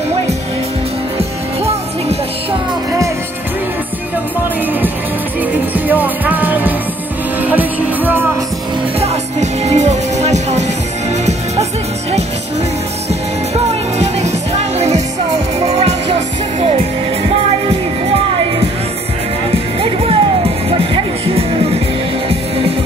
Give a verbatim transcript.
planting the sharp-edged green seed of money deep into your hands, and as you grasp, gasping, you will thank us as it takes root, growing and entangling itself around your simple, naive lives. It will placate you.